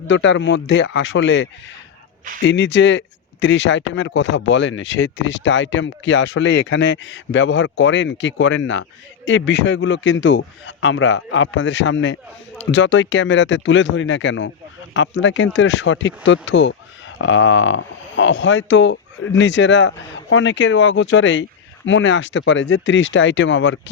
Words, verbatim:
দুটার মধ্যে আসলে ইনি যে তিরিশ আইটেমের কথা বলেন, সেই তিরিশটা আইটেম কি আসলে এখানে ব্যবহার করেন কি করেন না, এই বিষয়গুলো কিন্তু আমরা আপনাদের সামনে যতই ক্যামেরাতে তুলে ধরি না কেন, আপনারা কিন্তু এর সঠিক তথ্য হয়তো নিজেরা অনেকের অগোচরেই মনে আসতে পারে যে তিরিশটা আইটেম আবার